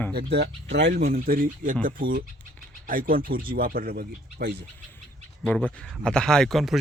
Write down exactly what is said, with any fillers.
एकदा ट्रायल म्हणून तरी एकदा फोर आयकॉन फोर जी वापरलं बघी पाहिजे. बरोबर. आता हा आयकॉन फोर